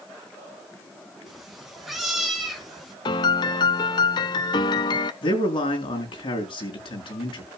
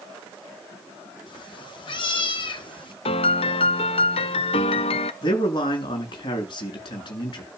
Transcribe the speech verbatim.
They were lying on a carriage seat attempting entry.